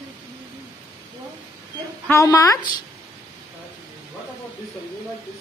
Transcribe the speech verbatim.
How much? What about this one? You like this